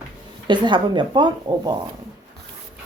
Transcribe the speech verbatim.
그래서 답은 몇 번? 오 번.